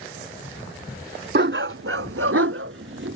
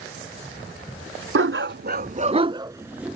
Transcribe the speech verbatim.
(no speech)